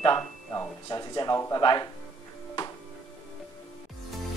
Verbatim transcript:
当，那我们下期见喽，拜拜。